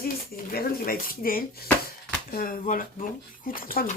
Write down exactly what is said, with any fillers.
C'est une personne qui va être fidèle. Euh, voilà, bon, écoute, à toi de